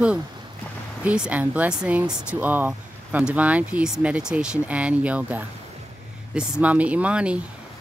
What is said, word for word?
Pooh. Peace and blessings to all from Divine Peace Meditation and Yoga. This is Mama Imani.